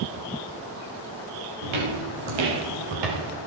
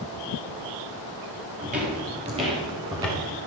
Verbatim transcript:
(no speech)